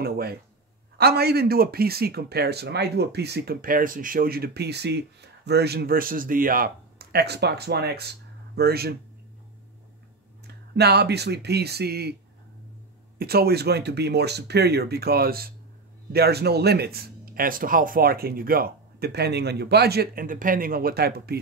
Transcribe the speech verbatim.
away. I might even do a P C comparison. I might do a P C comparison, shows you the P C version versus the uh, Xbox One X version. Now, obviously, P C, it's always going to be more superior because there's no limits as to how far can you go, depending on your budget and depending on what type of P C.